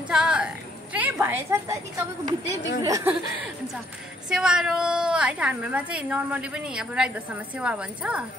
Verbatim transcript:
tray भएछ त नि तपाईँको भित्रै बिग्रियो हुन्छ सेवारो होइन हाम्रोमा चाहिँ नर्मली पनि अब राई भाषामा सेवा भन्छ